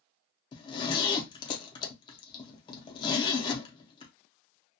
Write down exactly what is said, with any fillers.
(no speech)